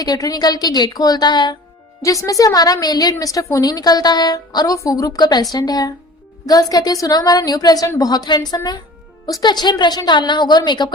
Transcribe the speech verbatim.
Secretary निकल के gate खोलता है, जिसमें से हमारा मेल लीड मिस्टर फूनी निकलता है और वो फू ग्रुप का प्रेसिडेंट है। गर्ल्स कहती है सुना हमारा न्यू प्रेसिडेंट बहुत हैंडसम है, उस पर अच्छा इंप्रेशन डालना होगा और मेकअप